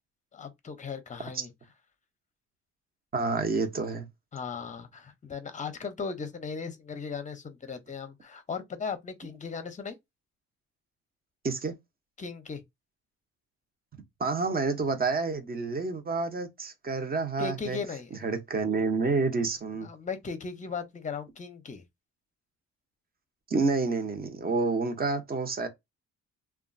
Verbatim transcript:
अब तो खैर कहाँ ही। हाँ ये तो है। हाँ। देन आजकल तो जैसे नए नए सिंगर के गाने सुनते रहते हैं हम। और पता है आपने किंग के गाने सुने? किसके? किंग के। हाँ हाँ, मैंने तो बताया है, दिल इबादत कर रहा के के है, के नहीं। धड़कने मेरी सुन। अ, मैं के के की बात नहीं कर रहा हूँ, किंग के। नहीं नहीं नहीं नहीं, वो उनका तो शायद